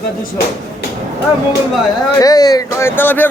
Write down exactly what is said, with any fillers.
দুশো। মোগল ভাই